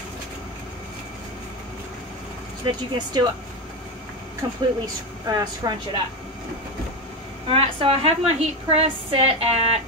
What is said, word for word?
so that you can still completely uh, scrunch it up. Alright, so I have my heat press set at